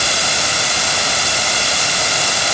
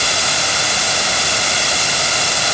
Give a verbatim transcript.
(no speech)